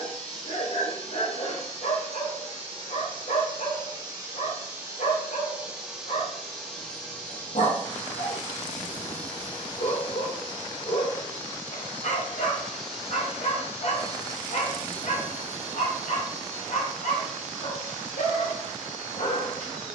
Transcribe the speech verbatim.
(no speech)